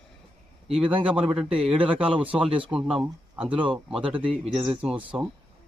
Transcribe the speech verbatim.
ఈ విధంగా మనం ఏంటంటే ఏడు రకాల ఉత్సవాలు చేసుకుంటున్నాం. అందులో మొదటిది విజయదశమి ఉత్సవం.